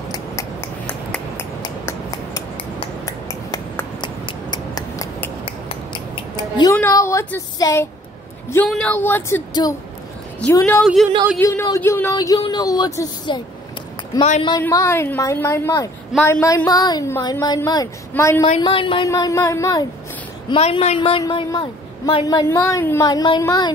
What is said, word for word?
You know what to say. You know what to do. You know, you know, you know, you know, you know what to say. Mine, mine, mine, mine, mine, mine, mine, mine, mine, mine, mine, mine, mine, mine, mine, mine, mine, mine, mine, mine, mine, mine, mine, mine, mine, mine, mine, mine, mine, mine.